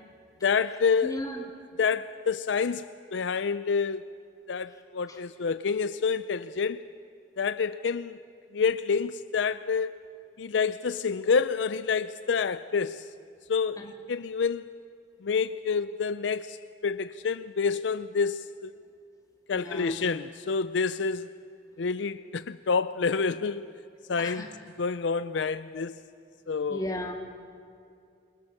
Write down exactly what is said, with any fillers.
that uh, Yeah. that the science behind uh, that what is working is so intelligent that it can create links that uh, he likes the singer or he likes the actress, so he can even make uh, the next prediction based on this Yeah. calculation. So this is really top level science going on behind this. So Yeah.